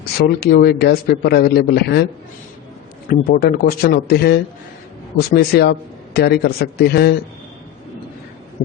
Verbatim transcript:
Solve किए हुए gas paper available हैं, इम्पोर्टेंट क्वेश्चन होते हैं, उसमें से आप तैयारी कर सकते हैं।